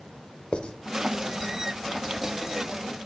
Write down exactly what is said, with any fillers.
(no speech)